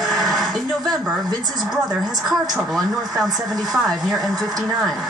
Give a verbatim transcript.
In November, Vince's brother has car trouble on northbound seventy-five near M fifty-nine.